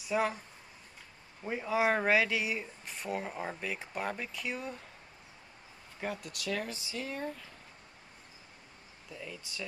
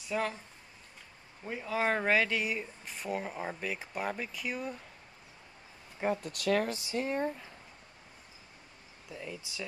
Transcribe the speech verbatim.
So we are ready for our big barbecue. Got the chairs here, the eight chairs.